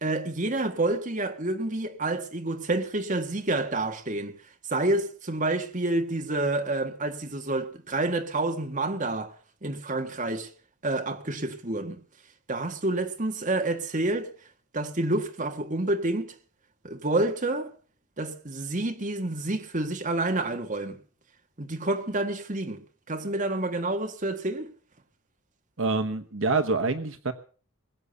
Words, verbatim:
äh, jeder wollte ja irgendwie als egozentrischer Sieger dastehen. Sei es zum Beispiel diese, äh, als diese so dreihunderttausend Mann da in Frankreich äh, abgeschifft wurden. Da hast du letztens äh, erzählt, dass die Luftwaffe unbedingt wollte, dass sie diesen Sieg für sich alleine einräumen. Und die konnten da nicht fliegen. Kannst du mir da nochmal genaueres zu erzählen? Ähm, ja, also eigentlich war